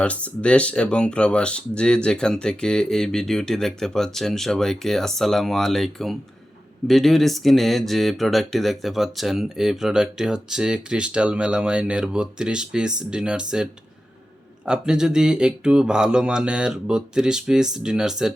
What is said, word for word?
देश एवं प्रवास जे जेखान थेके এই ভিডিওটি দেখতে পাচ্ছেন সবাইকে আসসালামু আলাইকুম। ভিডিওর স্ক্রিনে যে প্রোডাক্টটি দেখতে পাচ্ছেন এই প্রোডাক্টটি হচ্ছে ক্রিস্টাল মেলামাইনের বত্রিশ পিস ডিনার সেট। আপনি যদি একটু ভালো মানের বত্রিশ পিস ডিনার সেট